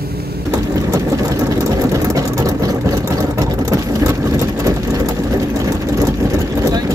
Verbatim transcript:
(no speech)